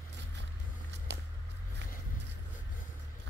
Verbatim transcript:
(no speech)